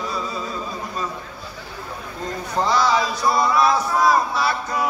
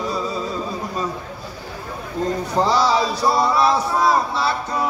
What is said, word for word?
Faz oração na cama.